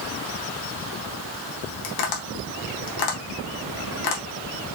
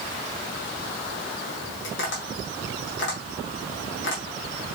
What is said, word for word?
(no speech)